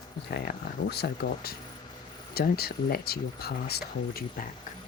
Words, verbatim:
Okay, I've also got, don't let your past hold you back.